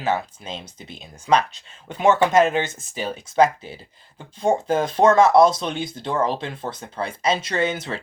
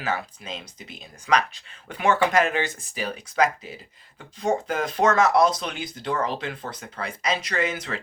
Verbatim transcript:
announced names to be in this match, with more competitors still expected. The, for- the format also leaves the door open for surprise entrants,